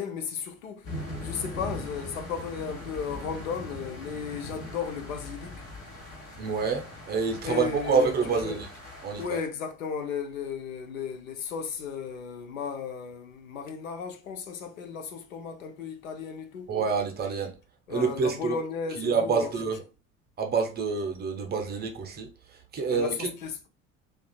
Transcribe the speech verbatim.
Mais c'est surtout, je sais pas, ça paraît un peu random, mais j'adore le basilic. Ouais, et il travaille et beaucoup avec le basilic. Oui, exactement, les, les, les, les sauces euh, ma, marinara, je pense que ça s'appelle, la sauce tomate un peu italienne et tout. Ouais, à l'italienne. Et euh, le pesto qui est à base de, à base de, de, de basilic aussi. Qui, euh, qui...